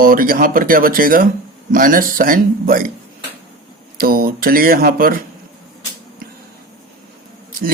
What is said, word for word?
और यहाँ पर क्या बचेगा, माइनस साइन वाई। तो चलिए यहाँ पर